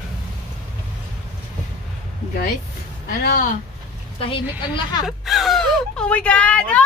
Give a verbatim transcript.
Guys, ano? Tahimik ang lahat. Oh my God!